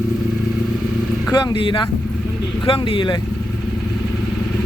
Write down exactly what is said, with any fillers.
เครื่องดีนะเครื่องดีเลย